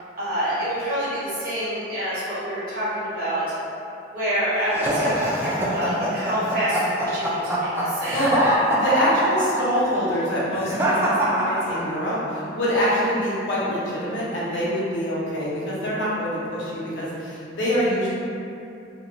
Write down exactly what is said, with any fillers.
Uh, it would probably be the same as what we were talking about, where I would just have to be careful about how fast you're pushing it to make the sale. The actual stall holders at most Chinese markets in Europe would actually be quite legitimate, and they would be okay because they're not going to push you because they are usually